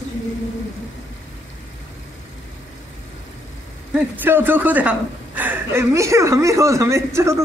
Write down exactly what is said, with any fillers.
めっちゃ男じゃん。え、見れば見るほどめっちゃ男。